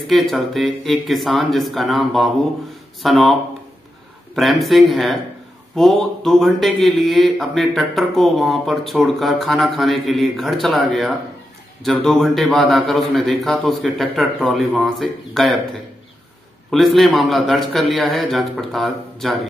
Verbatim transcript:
इसके चलते एक किसान जिसका नाम बाबू सनौप प्रेम सिंह है, वो दो घंटे के लिए अपने ट्रैक्टर को वहां पर छोड़कर खाना खाने के लिए घर चला गया। जब दो घंटे बाद आकर उसने देखा तो उसके ट्रैक्टर ट्रॉली वहां से गायब थे। पुलिस ने मामला दर्ज कर लिया है, जांच पड़ताल जारी।